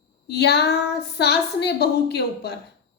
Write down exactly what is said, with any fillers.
या सास ने बहू के ऊपर